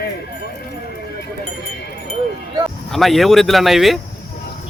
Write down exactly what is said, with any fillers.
అన్న ఏ ఊరు ఎద్దులు అన్న ఇవి?